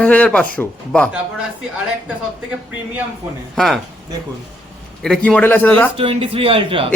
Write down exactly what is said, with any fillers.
হাজার পাঁচশো। বাহ। তারপর আসছি আরেকটা সবথেকে প্রিমিয়াম ফোনে। হ্যাঁ দেখুন এটা কি মডেল আছে দাদা? S twenty three ultra.